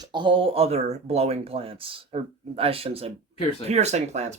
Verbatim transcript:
all other blowing plants, or I shouldn't say piercing, piercing plants.